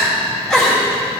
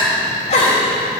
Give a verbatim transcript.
(no speech)